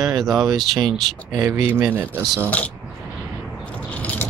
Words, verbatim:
It always change every minute or so.